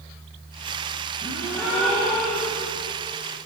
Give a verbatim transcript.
(no speech)